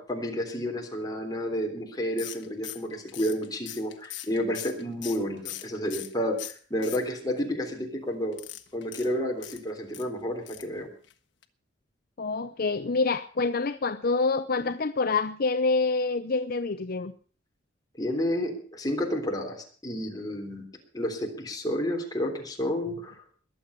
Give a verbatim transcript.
familia así venezolana de mujeres, entre ellas como que se cuidan muchísimo, y me parece muy bonito esa serie. Está, de verdad que es la típica serie que cuando, cuando quiero ver algo así para sentirme mejor es la que veo. Ok, mira, cuéntame cuánto, cuántas temporadas tiene Jane the Virgin. Tiene cinco temporadas y l- los episodios creo que son